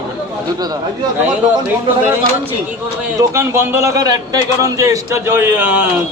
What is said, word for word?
দোকান বন্ধ লাগার একটাই কারণ যে